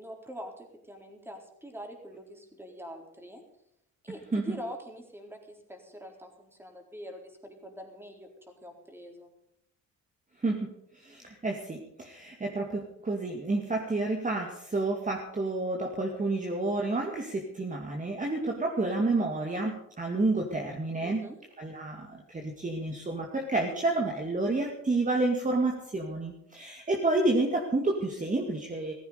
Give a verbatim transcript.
ho provato effettivamente a spiegare quello che studio agli altri e ti dirò che mi sembra che spesso in realtà funziona davvero, riesco a ricordare meglio ciò che ho appreso. Eh sì, è proprio così. Infatti il ripasso fatto dopo alcuni giorni o anche settimane aiuta proprio la memoria a lungo termine, Mhm. quella che ritiene insomma, perché il cervello riattiva le informazioni e poi diventa appunto più semplice